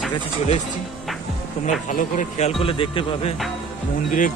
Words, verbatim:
কাছে চলে এসেছি। তোমরা ভালো করে খেয়াল করলে দেখতে পাবে মন্দিরে